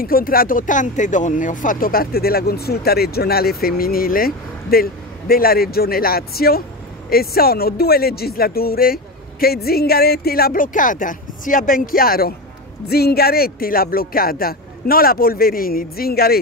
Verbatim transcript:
Ho incontrato tante donne, ho fatto parte della consulta regionale femminile del, della Regione Lazio e sono due legislature che Zingaretti l'ha bloccata, sia ben chiaro, Zingaretti l'ha bloccata, non la Polverini, Zingaretti.